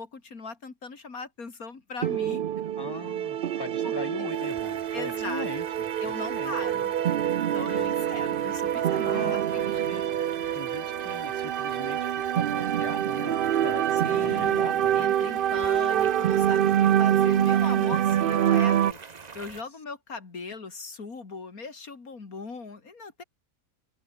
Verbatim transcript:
vou continuar tentando chamar atenção pra mim. Ah, pra distrair o erro. Exato. Excelente, Eu não excelente. paro. Então eu encerro, eu super encerro a trigger. Tem gente que simplesmente fica bloqueada, né, Sim, entra em pânico, não sabe o que fazer. Meu amorzinho é, eu jogo meu cabelo, subo, mexo o bumbum e não tem